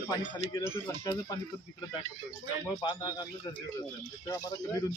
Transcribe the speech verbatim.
पाणी खाली गेलं तर रंकाचं पाणी पण तिकडे बॅक होतं, त्यामुळे बांध घालणं गरजेचं होतं. तिथं आम्हाला कमी